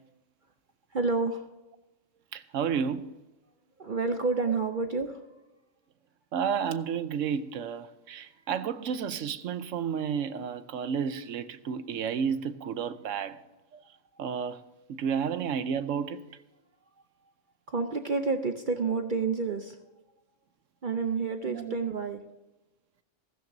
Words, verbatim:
Hello. How are you? Well, good, and how about you? Uh, I'm doing great. Uh, I got this assessment from my uh, college related to A I. Is the good or bad? Uh, do you have any idea about it? Complicated, it's like more dangerous. And I'm here to explain why.